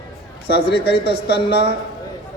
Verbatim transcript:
साजरे करीत असताना